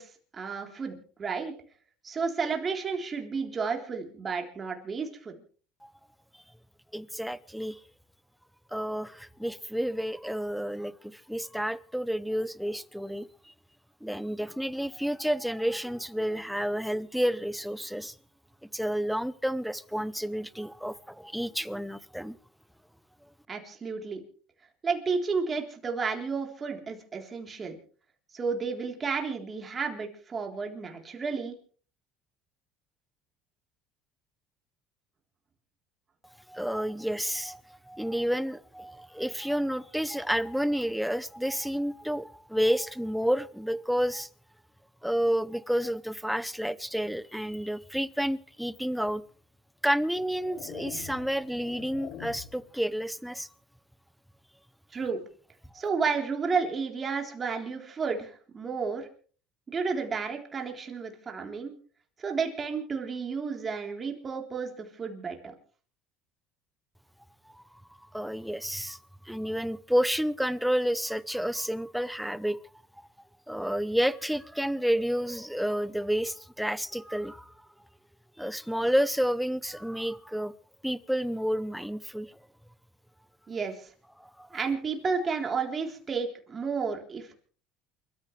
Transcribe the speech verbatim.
uh, food, right? So celebration should be joyful but not wasteful. Exactly. Uh, if we wa- uh, like if we start to reduce waste today, then definitely future generations will have healthier resources. It's a long-term responsibility of each one of them. Absolutely. Like teaching kids the value of food is essential. So they will carry the habit forward naturally. Uh, yes, and even if you notice urban areas, they seem to waste more because uh, because of the fast lifestyle and uh, frequent eating out. Convenience is somewhere leading us to carelessness. True. So while rural areas value food more due to the direct connection with farming, so they tend to reuse and repurpose the food better. Uh, yes, and even portion control is such a simple habit, uh, yet it can reduce uh, the waste drastically. Uh, smaller servings make uh, people more mindful. Yes. And people can always take more if